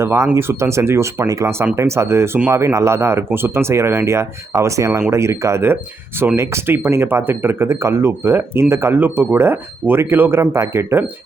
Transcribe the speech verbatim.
வாங்கி சுத்தம் செஞ்சு யூஸ் பண்ணிக்கலாம். சம்டைம்ஸ் அது சும்மாவே நல்லா தான் இருக்கும், சுத்தம் செய்ய வேண்டிய அவசியம்லாம் கூட இருக்காது. ஸோ நெக்ஸ்ட் இப்போ நீங்கள் பார்த்துக்கிட்டு இருக்கிறது கல்லுப்பு. இந்த கல்லுப்பு கூட ஒரு கிலோகிராம் பேக்கெட்டு